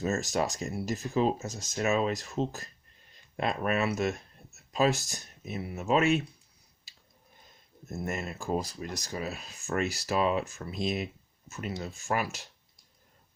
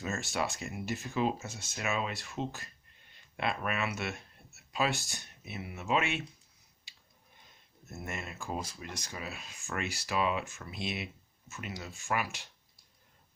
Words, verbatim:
where it starts getting difficult. As I said, I always hook that round the post in the body, and then of course we just got to freestyle it from here, putting the front